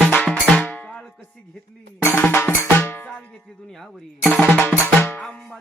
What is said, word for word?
चाल कशी घेतली, चाल घेतली दुनियावरी आंबा